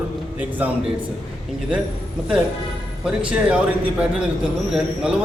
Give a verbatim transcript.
Exam dates ಹಿಂಗಿದೆ. ಮತ್ತು ಪರೀಕ್ಷೆ ಯಾವ ರೀತಿ ಪ್ಯಾಟರ್ನ್ ಇರುತ್ತೆ ಅಂತಂದರೆ ನಲವತ್ತು